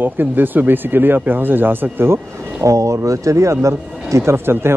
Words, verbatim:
Walk in this way basically आप यहाँ से जा सकते हो। और चलिए अंदर की तरफ चलते हैं।